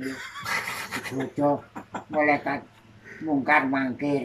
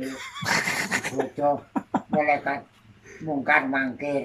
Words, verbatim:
Bojo malaikat mungkar mangkir.